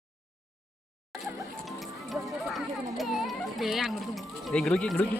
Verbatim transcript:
ഇങ്ങോട്ട് ഇങ്ങോട്ട്